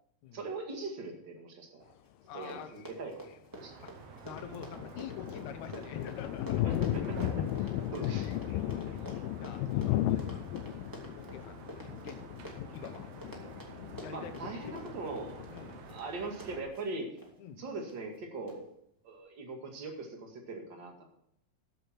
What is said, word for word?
それを維持するっていうのもしかしたら、やり続けたいわけかもしれない。なるほど、なんかいい動きになりましたね。そうですね。まあ、大変なこともありますけど、やっぱり、うん、そうですね、結構、居心地よく過ごせてるかなと